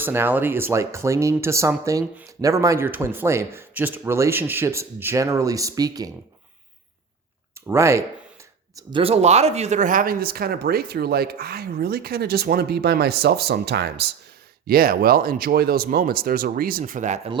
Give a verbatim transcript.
personality is like clinging to something, never mind your twin flame, just relationships generally speaking. Right. There's a lot of you that are having this kind of breakthrough, like, I really kind of just want to be by myself sometimes. Yeah, well, enjoy those moments. There's a reason for that. And look